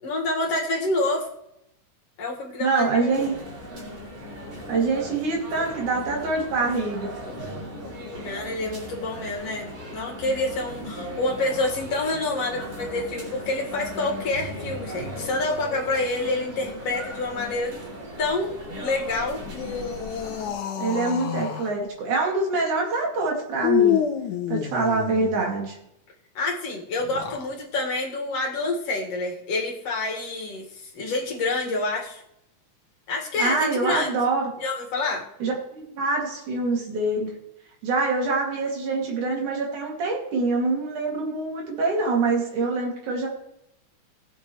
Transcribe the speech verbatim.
Não dá vontade de ver de novo. É um filme que dá Não, a gente, a gente ri tanto que dá até dor de barriga. Cara, ele é muito bom mesmo, né? Não queria ser um, uma pessoa assim tão renomada pra fazer filme, porque ele faz qualquer filme, gente. Só dá o papel pra ele, ele interpreta de uma maneira tão legal. Ele é muito eclético. É um dos melhores atores pra mim, pra te falar a verdade. Ah, sim. Eu gosto muito também do Adam Sandler. Ele faz Gente Grande, eu acho. Acho que é ah, Gente eu Grande. Adoro. Já ouviu falar? Já vi vários filmes dele. Já, eu já vi esse Gente Grande, mas já tem um tempinho. Eu não lembro muito bem, não. Mas eu lembro que eu já